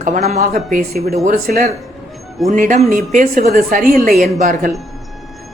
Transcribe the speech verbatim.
கவனமாக பேசிவிடு. ஒரு சிலர் உன்னிடம் நீ பேசுவது சரியில்லை என்பார்கள்.